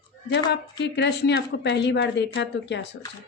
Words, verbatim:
जब आपके क्रश ने आपको पहली बार देखा तो क्या सोचा?